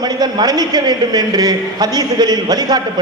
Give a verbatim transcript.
மனிதன் மரணிக்க வேண்டும் என்று ஹதீசுகளில் வழிகாட்டப்படும்.